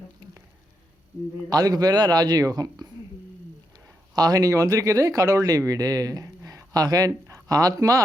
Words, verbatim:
அதுக்கு பேர் தான் ராஜயோகம். ஆக நீங்கள் வந்திருக்கிறது கடவுளுடைய வீடு. ஆக ஆத்மா